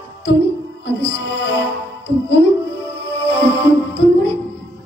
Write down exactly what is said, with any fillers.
তুমি অদৃশ্য তুমি নতুন করে